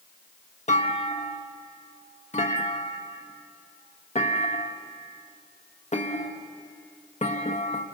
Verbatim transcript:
(no speech)